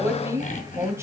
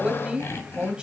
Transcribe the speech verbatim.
With me, won't